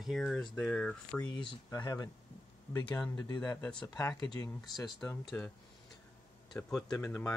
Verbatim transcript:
Here is their freeze. I haven't begun to do that. That's a packaging system to to put them in the